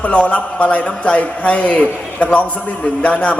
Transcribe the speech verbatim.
รอรับมาลัยน้ำใจให้นักร้องสักนิดหนึ่งด้านหน้า